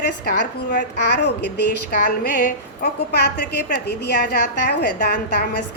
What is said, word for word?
पुरस्कार पूर्वक आरोग्य देश काल में और कुपात्र के प्रति दिया जाता है वह दान तामस